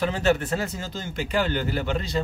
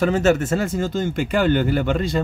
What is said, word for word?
Solamente artesanal, sino todo impecable, lo que es la parrilla.